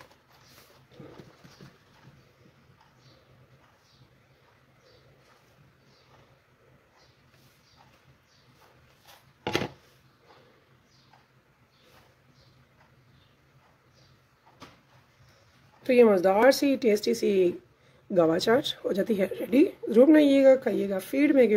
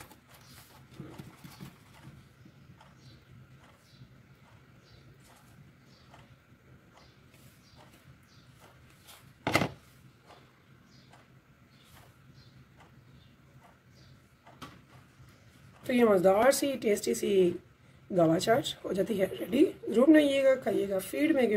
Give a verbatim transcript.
तो ये मज़ेदार सी टेस्टी सी गावा चाट हो जाती है रेडी। ज़रूर बनाइएगा, खाइएगा, फीड में